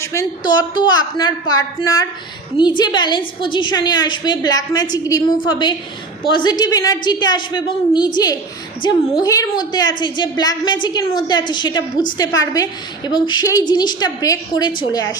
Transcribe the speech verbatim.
আসবেন তত আপনার পার্টনার নিজে ব্যালেন্স পজিশনে আসবে, ব্ল্যাক ম্যাজিক রিমুভ হবে, পজিটিভ এনার্জিতে আসবে এবং নিজে যে মোহের মধ্যে আছে, যে ব্ল্যাক ম্যাজিকের মধ্যে আছে সেটা বুঝতে পারবে এবং সেই জিনিসটা ব্রেক করে চলে আসবে।